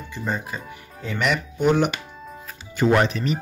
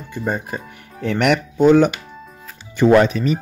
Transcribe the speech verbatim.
Quebec e Maple, più White e